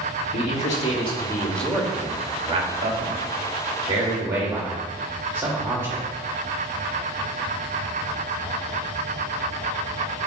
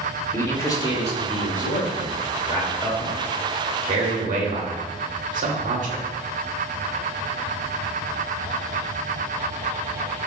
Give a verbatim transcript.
The interest is to be absorbed in, wrapped up in, carried away by, some object.